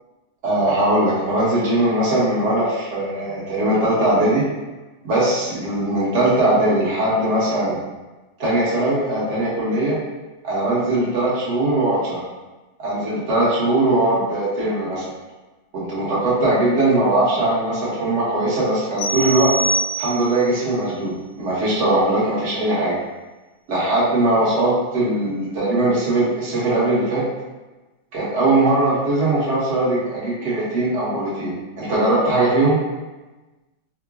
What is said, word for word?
أه هقول لك، أنا بنزل جيم مثلا من وأنا في آه، تقريبا تالتة إعدادي. بس من تالتة إعدادي لحد مثلا تانية ثانوي، آه تانية كلية، أنا بنزل تلات شهور وأقعد شهر، أنزل تلات شهور وأقعد ترم مثلا. كنت متقطع جدا، ما بعرفش أعمل مثلا فورمة كويسة، بس كان طول الوقت الحمد لله جسمي مشدود، ما فيش ترهلات، ما فيش أي حاجة. لحد ما وصلت ال- تقريبا الصيف الصيف اللي قبل اللي فات، كانت أول مرة ألتزم وفي نفس الوقت أجيب كرياتين أو بروتين. أنت جربت حاجة فيهم؟